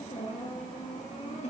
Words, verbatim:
(no speech)